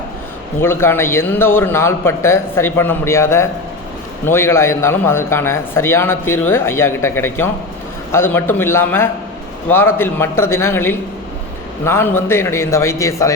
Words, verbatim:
உங்களுக்கான எந்த ஒரு நாள்பட்ட சரி பண்ண முடியாத நோய்களாக இருந்தாலும் அதற்கான சரியான தீர்வு ஐயா கிட்ட கிடைக்கும். அது மட்டும் இல்லாமல் வாரத்தில் மற்ற தினங்களில் நான் வந்து என்னுடைய இந்த வைத்தியசாலை